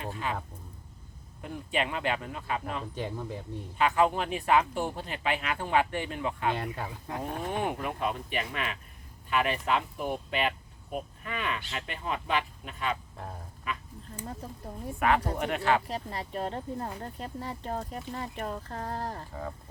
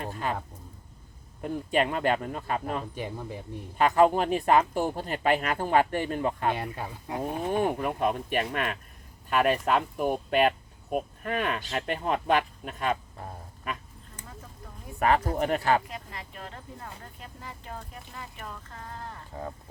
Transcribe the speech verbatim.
ผมครับผมเพิ่นแจ้งมาแบบนั้นเนาะครับเนาะเพิ่นแจ้งมาแบบนี้ถ้าเขางวดนี้สามตัวเพิ่นให้ไปหาทั้งวัดเลยเป็นบอกครับแม่นครับโอ้หลวงพ่อเพิ่นแจ้งมาถ้าได้สามตัวแปดหกห้าให้ไปฮอดวัดนะครับอ่ะมาตรงๆนี่สาธุนะครับแคปหน้าจอเด้อพี่น้องเด้อแคปหน้าจอแคปหน้าจอค่ะครับ